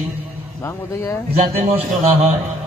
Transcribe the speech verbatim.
যাতে নষ্ট না হয়।